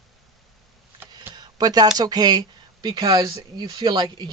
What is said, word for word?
But that's okay, because you feel like